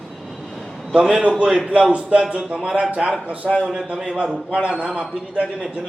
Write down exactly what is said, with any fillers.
તમે લોકો એટલા ઉસ્તાદ છો, તમારા ચાર કસાયોને તમે એવા રૂપાળા નામ આપી દીધા છે ને જેને